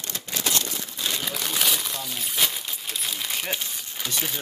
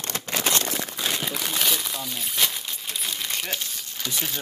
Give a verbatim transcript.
What's these chips on there? Get some chips. This is a